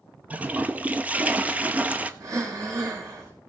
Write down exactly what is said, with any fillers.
(no speech)